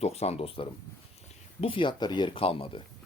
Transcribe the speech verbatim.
doksan dostlarım. Bu fiyatlara yer kalmadı.